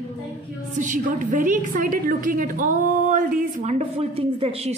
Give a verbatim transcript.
Thank you. So she got very excited looking at all these wonderful things that she